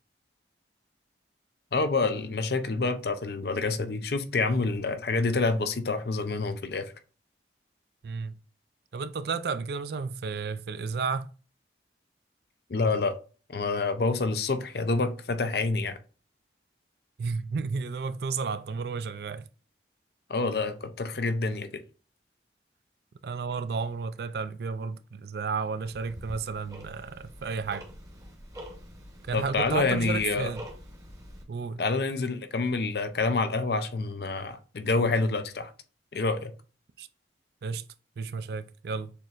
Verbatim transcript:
اه بقى المشاكل بقى بتاعت المدرسة دي، شفت يا عم الحاجات دي طلعت بسيطة واحنا منهم في الآخر. امم. طب انت طلعت قبل كده مثلا في في الاذاعه؟ لا لا، أنا بوصل الصبح يا دوبك فاتح عيني يعني. يا دوبك توصل على الطابور وهو شغال. اه لا، كتر خير الدنيا كده. انا برضه عمري ما طلعت قبل كده برضه في الاذاعه، ولا شاركت مثلا آه، في اي حاجه. كان ح- طب كنت تعالى حتى بشارك يعني، في. قول. تعالى ننزل نكمل كلام على القهوة عشان آه، الجو حلو دلوقتي تحت. ايه رأيك؟ قشطه، مفيش مشاكل، يلا.